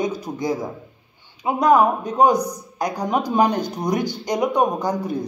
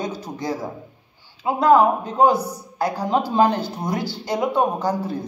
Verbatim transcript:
work together. Well, now, because I cannot manage to reach a lot of countries,